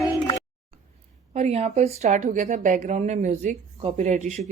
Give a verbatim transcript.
और यहाँ पर स्टार्ट हो गया था बैकग्राउंड में म्यूजिक, कॉपीराइट इशू